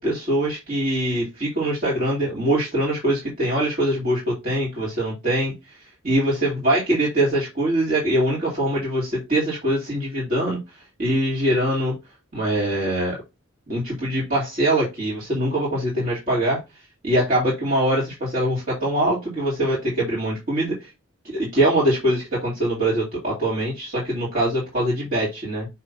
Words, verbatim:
pessoas que ficam no Instagram de- mostrando as coisas que tem. Olha as coisas boas que eu tenho, que você não tem. E você vai querer ter essas coisas, e a, e a única forma de você ter essas coisas é se endividando e gerando é, um tipo de parcela que você nunca vai conseguir terminar de pagar. E acaba que uma hora essas parcelas vão ficar tão alto que você vai ter que abrir mão de comida, que, que é uma das coisas que está acontecendo no Brasil atu- atualmente, só que no caso é por causa de bet, né?